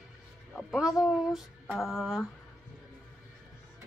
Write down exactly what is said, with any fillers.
brothers, uh,